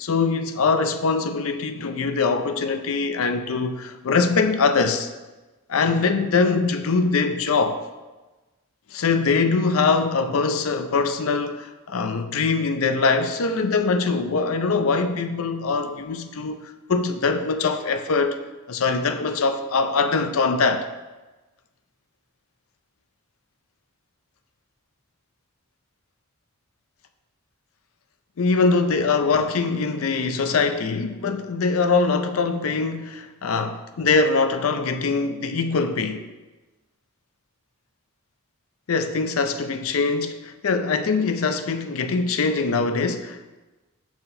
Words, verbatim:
So it's our responsibility to give the opportunity and to respect others and let them to do their job. So they do have a pers- personal um, dream in their lives, so let them achieve. Wh- I don't know why people are used to put that much of effort, uh, sorry, that much of uh, adult on that. Even though they are working in the society, but they are all not at all paying, uh, they are not at all getting the equal pay. Yes, things has to be changed. Yeah, I think it has been getting changing nowadays.